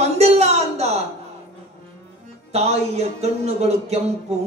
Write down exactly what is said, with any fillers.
ಬಂದಿಲ್ಲ ಅಂದ. ತಾಯಿಯ ಕಣ್ಣುಗಳು ಕೆಂಪು